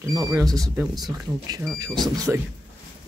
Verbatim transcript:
Did not realise this was built like an old church or something.